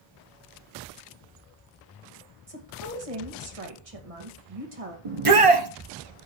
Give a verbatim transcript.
Supposing, Striped Chipmunk, you tell